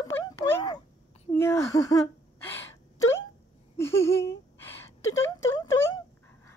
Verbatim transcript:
Twink, twink. Yeah. Twink. Twink, twink, twink.